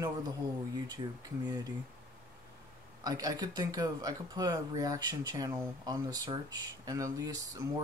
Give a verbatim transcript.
over the whole YouTube community. I, I could think of, I could put a reaction channel on the search, and at least more